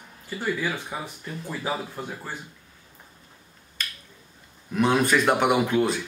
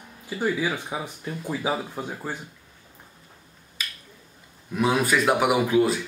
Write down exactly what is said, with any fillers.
Que doideira, os caras têm um cuidado pra fazer a coisa. Mas não sei se dá pra dar um close.